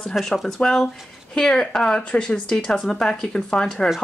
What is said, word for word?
in her shop as well. Here are Trish's details on the back. You can find her at